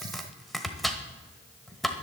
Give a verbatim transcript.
(no speech)